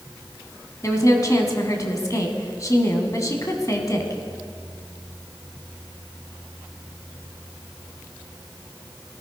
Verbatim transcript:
There was no chance for her to escape, she knew, but she could save Dick.